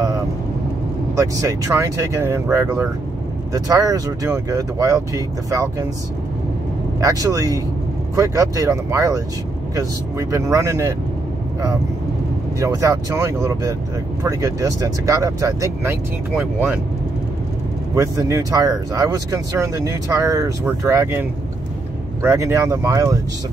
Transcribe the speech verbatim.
Um, like I say, trying taking it in regular. The tires are doing good. The Wild Peak, the Falcons. Actually, quick update on the mileage, because we've been running it, um, you know, without towing a little bit, a pretty good distance. It got up to, I think, nineteen point one with the new tires. I was concerned the new tires were dragging, dragging down the mileage. So